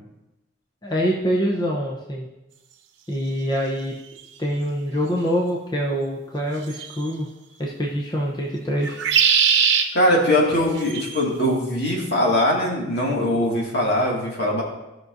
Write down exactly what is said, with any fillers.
RPGzão, assim. E aí tem um jogo novo que é o Clair Obscur Expedition trinta e três. Cara, pior que eu vi, tipo, eu ouvi falar, né? Não, eu ouvi falar, eu ouvi falar